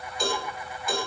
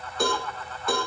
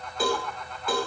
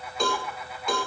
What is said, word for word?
(no speech)